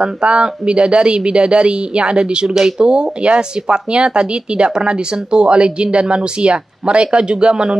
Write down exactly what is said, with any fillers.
tentang bidadari-bidadari yang ada di surga itu, ya sifatnya tadi tidak pernah disentuh oleh jin dan manusia. Mereka juga menundukkan